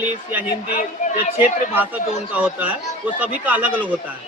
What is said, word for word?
English या हिंदी या क्षेत्र भाषा जो उनका होता है वो सभी का अलग अलग होता है।